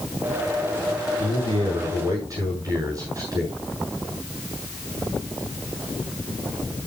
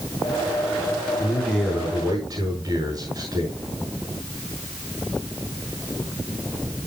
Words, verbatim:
In Indiana, a weight-tailed deer is extinct.